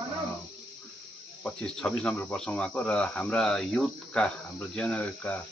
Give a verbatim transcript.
पच्चीस छब्बीस नम्बर वर्षमा आएको र हाम्रा युथका हाम्रो जेनेरेलका